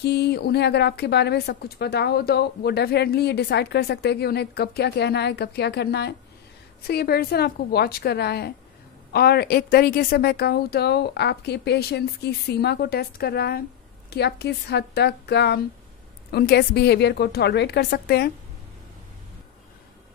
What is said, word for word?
कि उन्हें अगर आपके बारे में सब कुछ पता हो तो वो डेफिनेटली ये डिसाइड कर सकते हैं कि उन्हें कब क्या कहना है, कब क्या करना है। सो ये पर्सन आपको वॉच कर रहा है और एक तरीके से मैं कहूँ तो आपके पेशेंस की सीमा को टेस्ट कर रहा है कि आप किस हद तक um, उनके इस बिहेवियर को टॉलरेट कर सकते हैं।